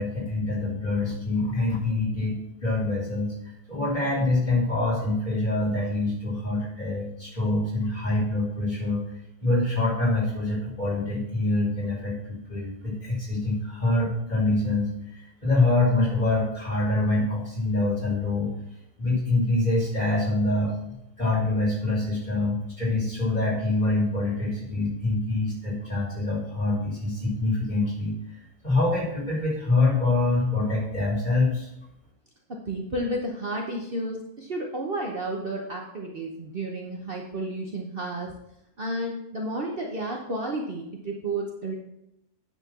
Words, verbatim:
can enter the bloodstream and irritate blood vessels. So over time, this can cause inflammation that leads to heart attacks, strokes, and high blood pressure. Even short-term exposure to polluted air can affect people with existing heart conditions. So the heart must work harder when oxygen levels are low, which increases stress on the cardiovascular system. Studies show that liver in polluted cities increase the chances of heart disease significantly. So how can people with heart problems protect themselves? Uh, People with heart issues should avoid outdoor activities during high pollution hours and the monitor air quality. It reports